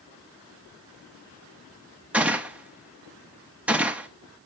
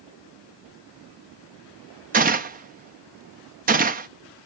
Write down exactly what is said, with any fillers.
(no speech)